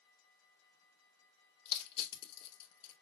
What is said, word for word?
(no speech)